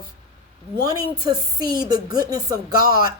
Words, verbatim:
wanting to see the goodness of God